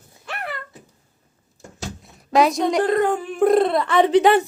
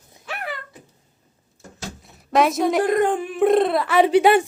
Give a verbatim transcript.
Ben şimdi harbiden